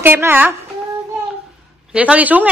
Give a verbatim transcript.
Kem nữa hả? Vậy thôi đi xuống.